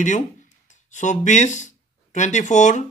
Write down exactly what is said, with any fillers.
video. So, bis twenty-four